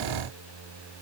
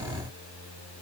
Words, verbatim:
(no speech)